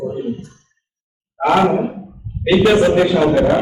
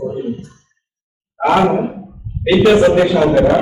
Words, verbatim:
ನಾನು I P S ಅಧ್ಯಕ್ಷ ಅಂದಾಗ